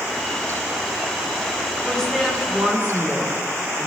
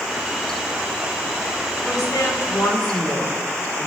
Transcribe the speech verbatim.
Footsteps once more.